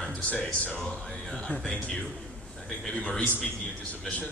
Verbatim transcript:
To say, so I, uh, I thank you. I think maybe Maurice beat you into submission.